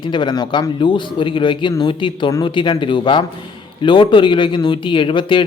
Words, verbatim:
ഇതിൻ്റെ വില നോക്കാം. ലൂസ് ഒരു കിലോയ്ക്ക് നൂറ്റി തൊണ്ണൂറ്റി രണ്ട് രൂപ, ലോട്ട് ഒരു കിലോയ്ക്ക് നൂറ്റി എഴുപത്തേഴ്